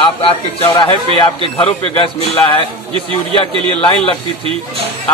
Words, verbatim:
आप आपके चौराहे पे आपके घरों पे गैस मिल रहा है। जिस यूरिया के लिए लाइन लगती थी